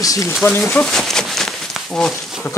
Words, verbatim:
Сильно маленько. Вот.